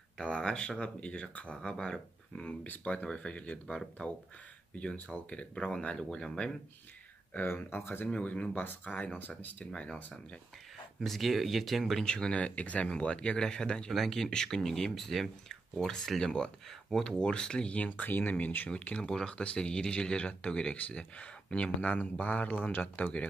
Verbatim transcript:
далаға шығып или же қалаға барып бесплатно Wi-Fi жерлерді барып тауып видеоны салу керек. Бірақ оны әлі ойланбаймын. Ал қазір мен өзімнің басқа айналысатын істеріме айналысамын. Бізге ертең бірінші күні экзамен болады географиядан. Содан кейін үш күннен кейін бізде орыс тілден болады. Вот орыс тілі ең қиыны мен үшін. Өйткені бұл жақта сіздер ережелер жаттау керексіздер. Міне мынаның барлығын жаттау керек.